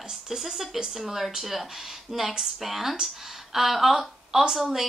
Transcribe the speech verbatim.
This is a bit similar to the neck band. Uh, I'll also link